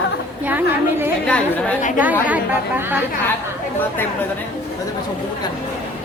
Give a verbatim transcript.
ยังยังไม่เละได้อยู่นะได้ได้ไปไปไปมาเต็มเลยตอนนี้เราจะไปชมบูธกัน